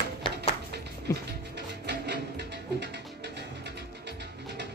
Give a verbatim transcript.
(no speech)